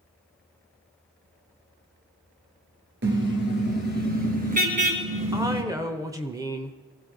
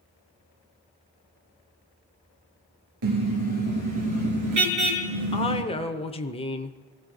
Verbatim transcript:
I know what you mean.